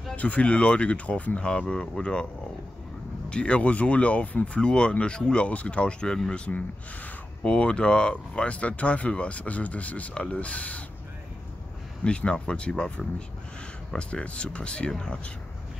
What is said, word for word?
zu viele Leute getroffen habe oder die Aerosole auf dem Flur in der Schule ausgetauscht werden müssen oder weiß der Teufel was. Also das ist alles nicht nachvollziehbar für mich, was da jetzt zu passieren hat.